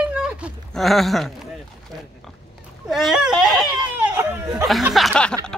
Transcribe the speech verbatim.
No.